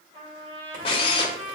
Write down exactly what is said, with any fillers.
(no speech)